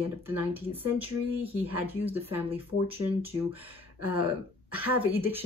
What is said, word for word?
end of the nineteenth century. He had used the family fortune to uh, have a diction